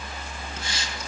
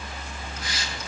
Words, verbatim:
(no speech)